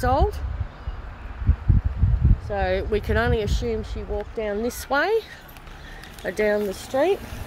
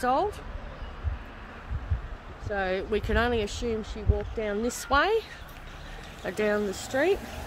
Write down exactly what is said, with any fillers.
old. So we can only assume she walked down this way, or down the street.